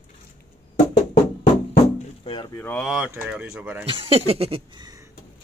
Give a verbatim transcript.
Bayar piro teori so barang.